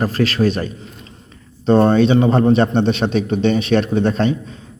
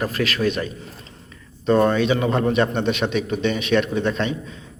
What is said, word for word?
Fresh হয়ে যায়। তো এই জন্য ভাবলাম যে আপনাদের সাথে একটু শেয়ার করে দেখাই।